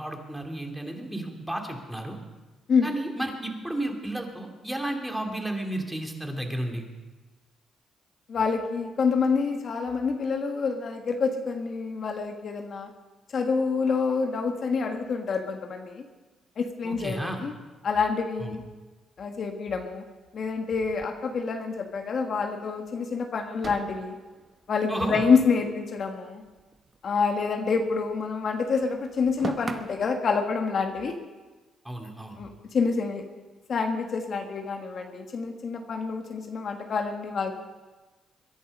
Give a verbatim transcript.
ఆడుతున్నారు ఏంటి అనేది మీరు బా చెప్తున్నారు. హ్మ్. కానీ మరి ఇప్పుడు మీరు పిల్లలతో ఎలాంటి హాబీలవి మీరు చేయిస్తారు దగ్గరుండి? వాళ్ళకి కొంతమంది చాలామంది పిల్లలు నా దగ్గరకొచ్చి కొన్ని వాళ్ళకి ఏదన్నా చదువులో డౌట్స్ అని అడుగుతుంటారు కొంతమంది. Explain okay. ఆ! చేయమని. అలాంటివి హ్మ్. ఆహ్, చేపియడము. లేదంటే అక్క పిల్లలని చెప్పా కదా! వాళ్ళతో చిన్న చిన్న పనుల్లాంటివి. వాళ్ళకి ఓహో! రైమ్స్ నేర్పించడము. ఆహ్, లేదంటే ఇప్పుడు మనం వంట చేసేటప్పుడు చిన్న చిన్న పనులుంటాయి కదా! కలపడం లాంటివి. అవునండి. అవును. హ్మ్. చిన్న చిన్నయి శాండ్‌విచెస్ లాంటివి గానివ్వండి. చిన్న చిన్న పనులు, చిన్న చిన్న వంటకాలన్నీ వాళ్ళతో